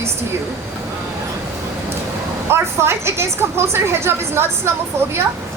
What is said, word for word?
to you. Our fight against compulsory hijab is not Islamophobia.